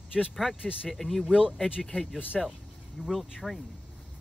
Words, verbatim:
Just practice it and you will educate yourself. You will train.